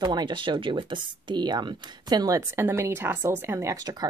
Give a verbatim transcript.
the one I just showed you with the, the um, thin lips and the mini tassels and the extra card.